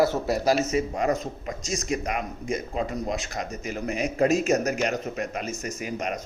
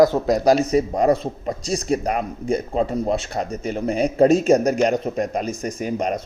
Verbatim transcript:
बारह सौ पैंतालीस से बारह सौ पच्चीस के दाम कॉटन वॉश खाद्य तेलों में है। कड़ी के अंदर ग्यारह सौ पैंतालीस से सेम बारह